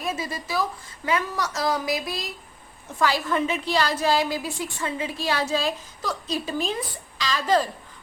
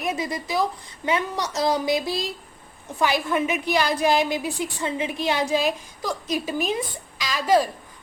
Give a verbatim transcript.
दे देते हो ma'am, may be five hundred की आ जाए, मे बी सिक्स हंड्रेड की आ जाए, तो इट मीन्स एदर